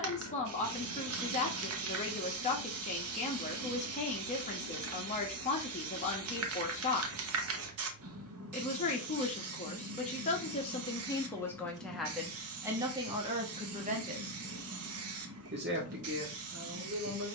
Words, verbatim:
sudden slump often proves disastrous to the regular stock exchange gambler who is paying differences on large quantities of unpaid-for stock. It was very foolish, of course, but she felt as if something painful was going to happen, and nothing on earth could prevent it. Quiser, porque